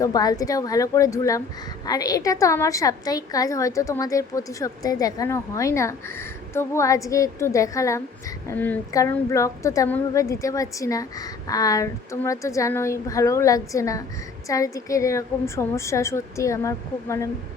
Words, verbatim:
তো বালতিটাও ভালো করে ধুলাম। আর এটা তো আমার সাপ্তাহিক কাজ, হয়তো তোমাদের প্রতি সপ্তাহে দেখানো হয় না, তবু আজকে একটু দেখালাম, কারণ ব্লগ তো তেমনভাবে দিতে পারছি না। আর তোমরা তো জানোই ভালোও লাগছে না, চারিদিকের এরকম সমস্যা, সত্যি আমার খুব মানে